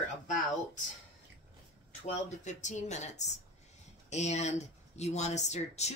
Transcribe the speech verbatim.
about twelve to fifteen minutes, and you want to stir two